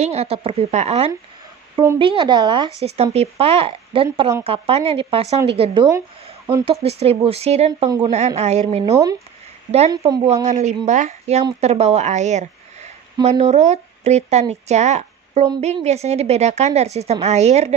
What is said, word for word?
atau perpipaan. Plumbing adalah sistem pipa dan perlengkapan yang dipasang di gedung untuk distribusi dan penggunaan air minum dan pembuangan limbah yang terbawa air. Menurut Britannica, plumbing biasanya dibedakan dari sistem air